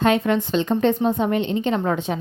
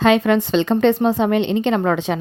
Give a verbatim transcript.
Hi friends, welcome to எஸ்மா சமையல். இன்னைக்கு நம்மளோட சேனல்